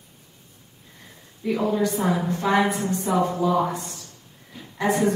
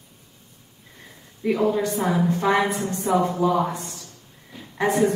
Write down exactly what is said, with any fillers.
The older son finds himself lost as his